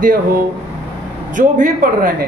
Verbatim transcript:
हो, जो भी पढ़ रहे हैं